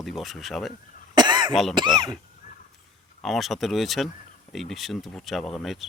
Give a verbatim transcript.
দিবস হিসাবে পালন করা হয়। আমার সাথে রয়েছেন এই নিশ্চিন্তপুর চা বাগানের